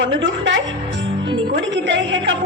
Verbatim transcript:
অনুদোষ নাই, নিগনিকেইটাইহে কাপোৰ